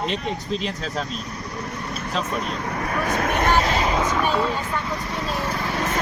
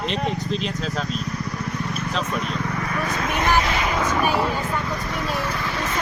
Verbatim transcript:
एक एक्सपीरियंस ऐसा नहीं है, सब बढ़िया। कुछ बीमारी कुछ नहीं, ऐसा कुछ भी नहीं।